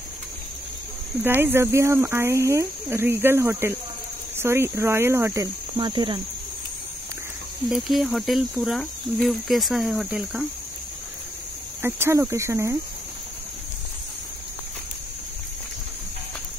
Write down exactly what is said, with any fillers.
Guys अभी हम आए हैं Regal hotel, sorry royal hotel Matheran. देखिए होटल पूरा व्यू कैसा है होटल का, अच्छा लोकेशन है।